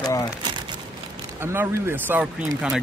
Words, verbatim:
Right. I'm not really a sour cream kind of